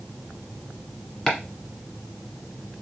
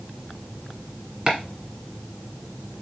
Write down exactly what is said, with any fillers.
(no speech)